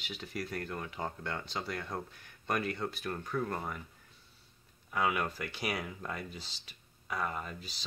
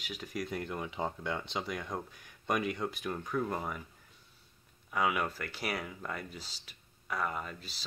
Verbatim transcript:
It's just a few things I want to talk about, and something I hope Bungie hopes to improve on. I don't know if they can, but I just, uh, I just